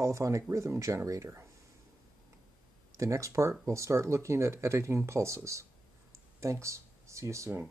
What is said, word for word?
polyphonic rhythm generator. The next part, we'll start looking at editing pulses. Thanks. See you soon.